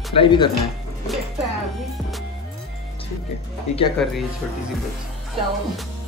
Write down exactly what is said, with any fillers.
Fry भी करना है। ठीक है। ये क्या कर रही है छोटी सी बच्ची?